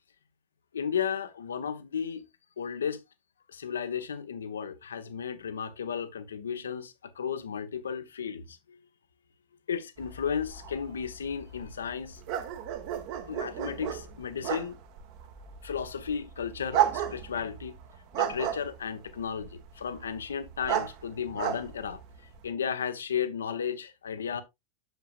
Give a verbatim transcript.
India, one of the oldest civilizations in the world, has made remarkable contributions across multiple fields. Its influence can be seen in science, mathematics, medicine, philosophy, culture, spirituality, literature, and technology. From ancient times to the modern era, India has shared knowledge, ideas,